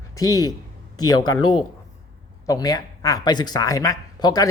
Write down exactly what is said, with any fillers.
ที่เกี่ยวกับลูกตรงเนี้ยอ่ะไปศึกษาเห็นไหมเพราะการ